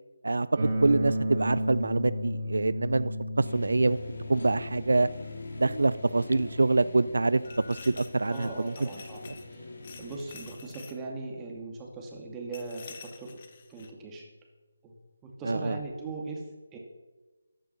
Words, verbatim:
أعتقد كل الناس هتبقى عارفة المعلومات دي، آآ إنما المصادقة الثنائية ممكن تكون بقى حاجة داخلة في تفاصيل شغلك وأنت عارف تفاصيل أكتر عنها، آه، آه، فممكن طبعًا، آه. بُص، باختصار كده يعني المصادقة الثنائية دي اللي هي two factor authentication واختصارها آه. يعني two F A.